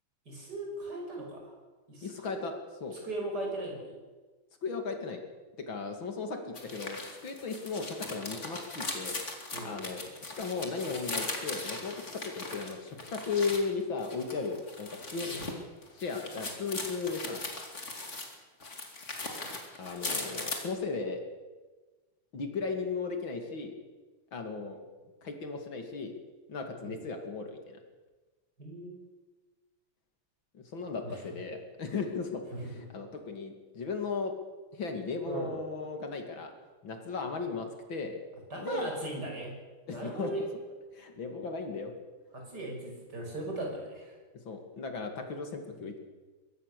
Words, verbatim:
椅子変えたのか。椅子変えた。そう。机も変えてないのに。机は変えてない。てか、そもそもさっき言ったけど、机と椅子の高さが似てまくっていて、あの、しかも何を問題って、もともと使ってたけど、食卓にさ、置いてある、なんか普通のチェア、普通の椅子でさ、あの、そのせいで、リクライニングもできないし、あの、回転もしないし、なおかつ熱がこもるみたいな。そんなんだったせいでそうあの特に自分の部屋に冷房がないから夏はあまりにも暑くて、だから暑いんだね。なるほどね。冷房がないんだよ。暑いやつってそういうことなんだね。そうだから卓上扇風機を